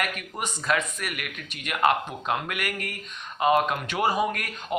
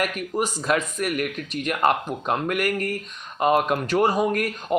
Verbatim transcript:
कि उस घर से रिलेटेड चीज़ें आपको कम मिलेंगी, कमज़ोर होंगी और